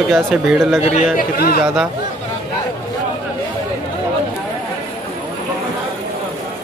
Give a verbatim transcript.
कैसे भीड़ लग रही है, कितनी ज़्यादा।